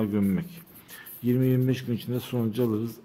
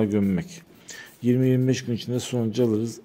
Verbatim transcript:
gömmek. yirmi yirmi beş gün içinde sonucu alırız.